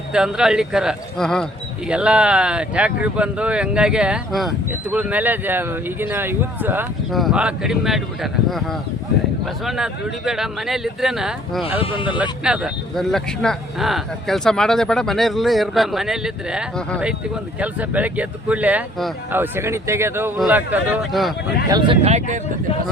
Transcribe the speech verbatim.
ಅಂದ್ರೆ ಹಳ್ಳಿಕರ ಈಗೆಲ್ಲ ಟ್ಯಾಕ್ಟ್ರಿ ಬಂದು ಹಂಗಾಗಿ ಎತ್ತುಗಳ ಮೇಲೆ ಈಗಿನ ಯೂತ್ಸ್ ಬಹಳ ಕಡಿಮೆ ಮಾಡಿಬಿಟ್ಟಾರ. ಬಸವಣ್ಣ ದುಡಿಬೇಡ ಮನೇಲಿ ಇದ್ರೇನ ಅದಕ್ಕೊಂದು ಲಕ್ಷಣ ಅದ ಲಕ್ಷಣ ಕೆಲಸ ಮಾಡೋದೇ ಬೇಡ ಮನೆಯಲ್ಲಿ ಇರ್ಬೇಕು. ಮನೇಲಿದ್ರೆ ರೈತಿಗೆ ಒಂದು ಕೆಲಸ ಬೆಳಗ್ಗೆ ಎದ್ದು ಕೂಡಲೇ ಅವು ಸಗಣಿ ತೆಗೆಯೋದು ಹುಲ್ಲಾಕೋದು ಒಂದು ಕೆಲಸ ಕಾಯ್ಕ ಇರ್ತದೆ.